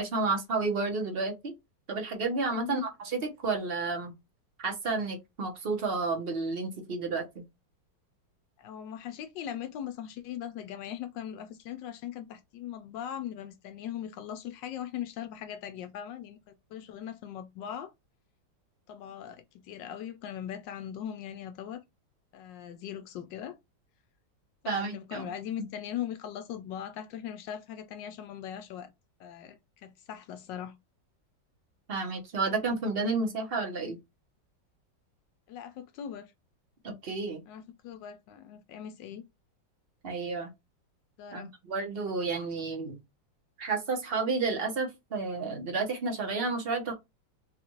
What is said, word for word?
عايشة مع أصحابي برضه دلوقتي. طب الحاجات دي عامة وحشتك، ولا حاسة انك مبسوطة باللي انت فيه دلوقتي؟ هو ما وحشتني لمتهم، بس ما وحشتنيش ضغط الجامعة. يعني احنا كنا بنبقى في سلنترو عشان كان تحتيه مطبعة، بنبقى مستنيينهم يخلصوا الحاجة واحنا بنشتغل بحاجة تانية، فاهمة؟ يعني كانت كل شغلنا في المطبعة. طبعا كتير قوي، وكنا بنبات عندهم يعني يعتبر آه زيروكس وكده. فاهمك فكنا بنبقى اه. قاعدين مستنيينهم يخلصوا طباعة تحت واحنا بنشتغل في حاجة تانية عشان ما نضيعش وقت. فكانت سهلة الصراحة. فاهمك. هو ده كان في ميدان المساحة ولا ايه؟ لا، في اكتوبر. اوكي. انا في اكتوبر، ف- في ام اس اي ايوه. أنا دارة. برضه يعني حاسة أصحابي للأسف، آه، دلوقتي احنا شغالين على مشروع